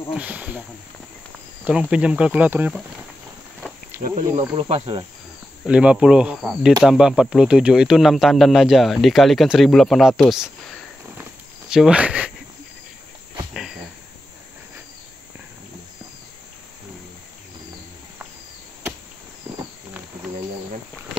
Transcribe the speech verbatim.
Tolong pinjam kalkulatornya, Pak. Berapa? lima puluh pas lah. lima puluh ditambah empat puluh tujuh itu enam tandan aja, dikalikan seribu delapan ratus. Coba.